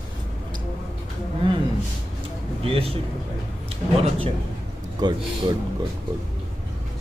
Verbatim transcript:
GST बहुत अच्छे। Good good good good